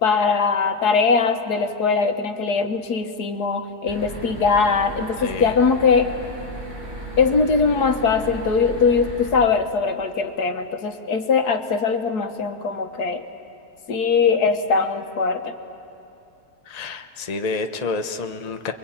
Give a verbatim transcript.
para tareas de la escuela, yo tenía que leer muchísimo e investigar, entonces ya Sí. como que es muchísimo más fácil tú, tú, tú saber sobre cualquier tema, entonces ese acceso a la información como que sí está muy fuerte. Sí, de hecho es un